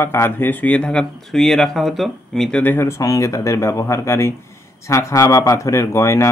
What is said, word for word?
কাঁধে শুয়ে থাকা শুয়ে রাখা হতো। মৃতদেহের সঙ্গে তাদের ব্যবহারকারী শাঁখা বা পাথরের গয়না